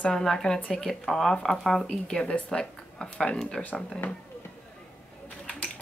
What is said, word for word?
so I'm not gonna take it off. I'll probably give this like a fend or something.